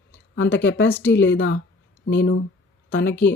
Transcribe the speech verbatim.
అంత కెపాసిటీ లేదా? నేను తనకి